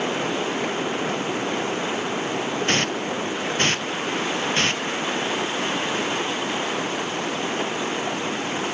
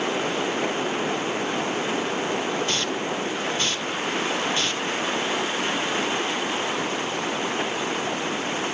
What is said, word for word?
(no speech)